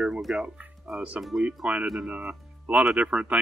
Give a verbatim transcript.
Here we've got uh, some wheat planted and uh, a lot of different things.